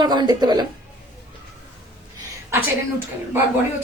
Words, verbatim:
Comment দেখতে পেলাম। আচ্ছা, এটা নোট বডি